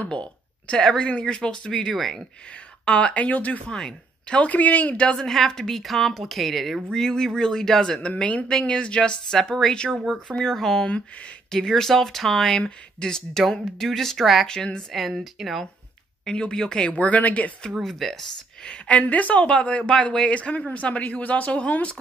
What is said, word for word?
to everything that you're supposed to be doing. Uh, and you'll do fine. Telecommuting doesn't have to be complicated. It really, really doesn't. The main thing is just separate your work from your home. Give yourself time. Just don't do distractions. And, you know, and you'll be okay. We're going to get through this. And this all, by the, by the way, is coming from somebody who was also homeschooled.